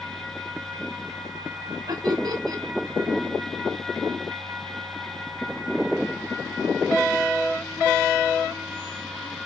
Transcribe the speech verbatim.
(no speech)